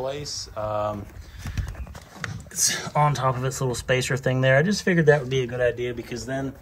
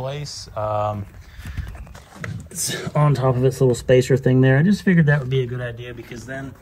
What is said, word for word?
place. Um, it's on top of its little spacer thing there. I just figured that would be a good idea because then